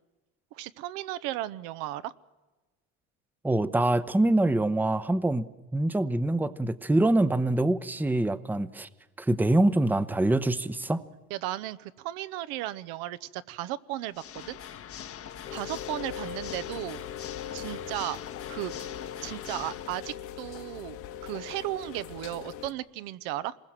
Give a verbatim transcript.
혹시 터미널이라는 영화 알아? 어, 나 터미널 영화 한번 본 적 있는 것 같은데, 들어는 봤는데 혹시 약간 그 내용 좀 나한테 알려줄 수 있어? 야, 나는 그 터미널이라는 영화를 진짜 다섯 번을 봤거든? 다섯 번을 봤는데도 진짜 그 진짜 아, 아직도 그 새로운 게 보여. 어떤 느낌인지 알아?